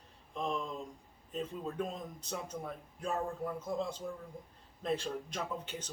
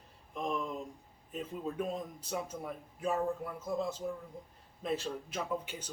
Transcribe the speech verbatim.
Um, if we were doing something like yard work around the clubhouse, whatever, make sure to drop off a case of